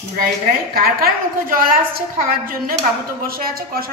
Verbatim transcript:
Dry dry. কার কার মুখে জল আসছে খাওয়ার জন্য? বাবু তো বসে আছে কষা